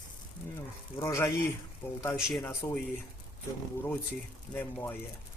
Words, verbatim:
Врожаї Полтавщина сої в цьому році немає.